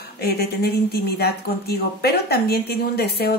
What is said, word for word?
eh, de tener intimidad contigo, pero también tiene un deseo